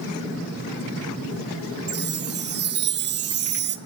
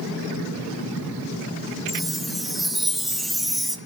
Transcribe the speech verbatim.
(no speech)